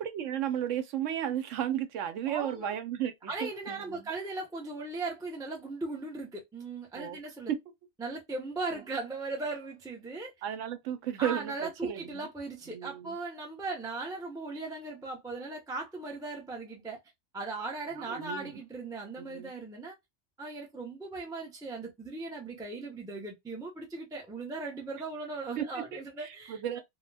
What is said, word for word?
எப்படிங்க நம்மளுடைய சுமைய அது தாங்குச்சு? அதுவே ஒரு ஆமா. பயமா இருக்கு. ஆனா என்னன்னா நம்ம ம். கழுதைலாம் கொஞ்சம் ஒல்லியா இருக்கும். இது நல்லா குண்டு குண்டுன்னு இருக்கு. ம். ஓ! அதாவது என்ன சொல்றது? நல்ல தெம்பா ஓ! இருக்கு. அந்த மாரி தான் இருந்துச்சு இது. அதனால ஆ தூக்குறது ஒண்ணும் நல்லா பிரச்சனை இல்ல. தூக்கிட்டுலாம் போயிருச்சு. அப்போ ம். நம்ப நான்லாம் ரொம்ப ஒல்லியா தாங்க இருப்பேன். அப்போ அதனால காத்து மாரி தான் இருப்பேன் அதுகிட்ட. அது ஆட, ஆட ஆ, நான் தான் ம். ஆடிக்கிட்டு இருந்தேன். அந்த மாரி ம். தான் இருந்தேன்னா, ஆ எனக்கு ரொம்ப பயமா இருந்துச்சு. அந்த குதிரைய நான் இப்டி கையில இப்டி த கட்டியமா பிடிச்சுக்கிட்டேன். விழுந்தா ரெண்டு பேர் தான் விழணும். அப்டின்னு குதிரை